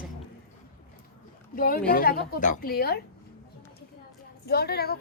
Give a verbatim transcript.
জলটা দেখো কত ক্লিয়ার, জলটা দেখো